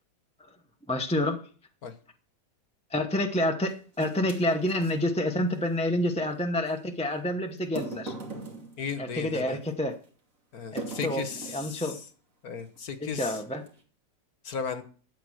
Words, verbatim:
Başlıyorum. Bak. Ertenekli erte, Ertenekli Erginen necesi Esentepe'nin eğlencesi Erdemler Erteke Erdem'le bize geldiler. İyi, Erteke de Erkete. Evet, sekiz. Yanlış oldu. Evet, sekiz. Sıra ben.